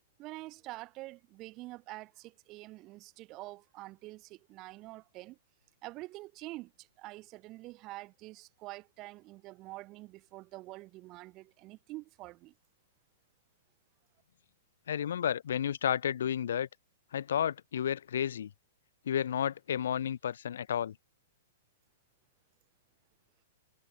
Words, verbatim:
When I started waking up at six a m instead of until six, nine or ten, everything changed. I suddenly had this quiet time in the morning before the world demanded anything for me. I remember when you started doing that, I thought you were crazy. You were not a morning person at all.